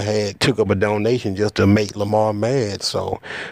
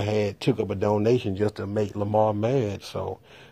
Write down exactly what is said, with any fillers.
had took up a donation just to make Lamar mad. So